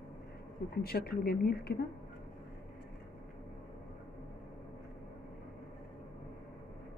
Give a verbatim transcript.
يكون شكله جميل كده.